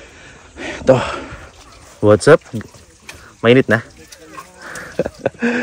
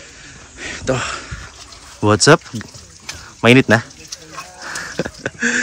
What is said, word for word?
Ito. What's up? Mainit na.